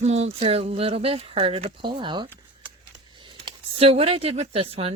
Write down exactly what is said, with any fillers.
molds are a little bit harder to pull out. So what I did with this one,